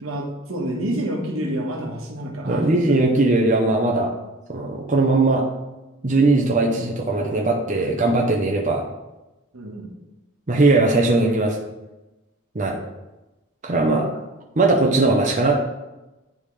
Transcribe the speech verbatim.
まあ、そうね、にじに起きるよりはまだマシなのかな。にじに起きるよりは、まあ、まだ、その、このままじゅうにじとかいちじとかまで粘って、頑張って寝れば、うん。まあ、被害は最小限にはなる。からまあ、まだこっちの方がマシかなっ